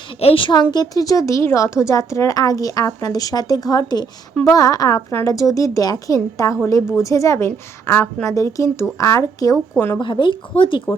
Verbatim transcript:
এই সংকেতটি যদি রথযাত্রার আগে আপনাদের সাথে ঘটে বা আপনারা যদি দেখেন তাহলে বুঝে যাবেন আপনাদের কিন্তু আর কেউ কোনোভাবেই ক্ষতি করতে